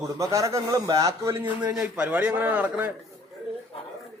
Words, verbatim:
കുടുംബക്കാരൊക്കെ നിങ്ങൾ ബാക്ക് വലിഞ്ഞു നിന്ന് കഴിഞ്ഞാൽ ഈ പരിപാടി എങ്ങനെ നടക്കണേ?